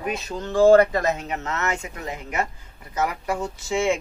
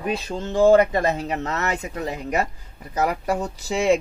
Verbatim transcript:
খুবই সুন্দর একটা লেহেঙ্গা, নাইস একটা লেহেঙ্গা। আর কালারটা হচ্ছে